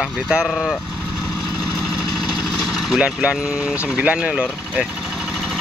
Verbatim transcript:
Blitar bulan-bulan sembilan ya lor, eh